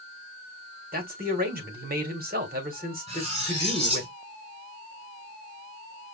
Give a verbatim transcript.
That's the arrangement he made himself ever since this to-do with...